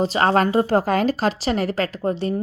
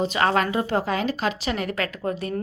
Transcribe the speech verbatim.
ఆ one rupee ఒక ఆయన ఖర్చు అనేది పెట్టకూడదు.